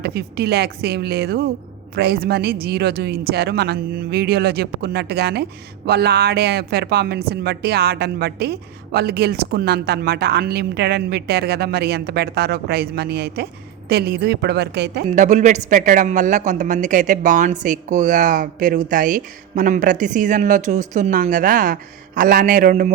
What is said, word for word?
Fifty lakhs ఏం లేదు, prize money zero చూపించారు. మనం వీడియోలో చెప్పుకున్నట్టుగానే వాళ్ళు ఆడే పెర్ఫార్మెన్స్ని బట్టి ఆటని బట్టి వాళ్ళు గెలుచుకున్నంత అనమాట. అన్లిమిటెడ్ అని పెట్టారు కదా, మరి ఎంత పెడతారో ప్రైజ్ మనీ అయితే తెలీదు ఇప్పటివరకు అయితే. డబుల్ బెడ్స్ పెట్టడం వల్ల కొంతమందికి అయితే బాండ్స్ ఎక్కువగా పెరుగుతాయి. మనం ప్రతి సీజన్లో చూస్తున్నాం కదా, అలానే రెండు